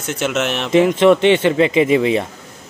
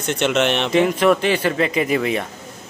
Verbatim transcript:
से चल रहा है यहाँ तीन सौ तीस रुपये के जी भैया।